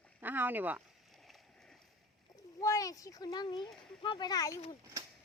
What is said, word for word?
น้าเฮานี่บ่ว่าอย่างที่คือนั่งนี้พ่อไปถ่ายอยู่